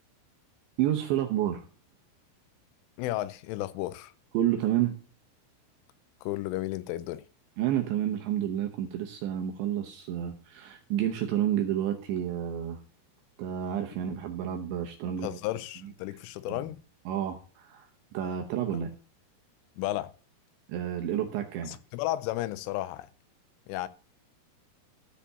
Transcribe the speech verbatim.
يوسف، إيه الأخبار؟ يا علي، ايه الاخبار؟ كله تمام؟ كله جميل. انت ايه الدنيا؟ أنا تمام الحمد لله. كنت لسه مخلص آه، جيم شطرنج دلوقتي. آه، أنت عارف يعني بحب ألعب شطرنج من فترة. متهزرش، انت ليك في الشطرنج؟ آه. أنت بتلعب ولا إيه؟ بلعب. آه، الإيلو بتاعك بس كام؟ كنت بلعب زمان الصراحه يعني يعني